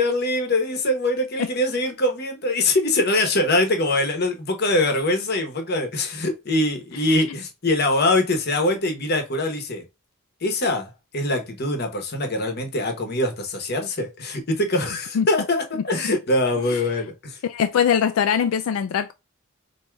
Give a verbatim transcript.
libre, dice, bueno, que él quería seguir comiendo y se, y se lo voy a llorar, ¿viste? Como el, un poco de vergüenza y un poco de... Y, y, y el abogado, ¿viste? Se da vuelta y mira al jurado y le dice, ¿esa es la actitud de una persona que realmente ha comido hasta saciarse? ¿Viste? Como... No, muy bueno. Después del restaurante empiezan a entrar